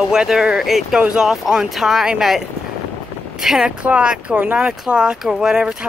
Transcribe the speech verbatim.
Whether it goes off on time at ten o'clock or nine o'clock or whatever time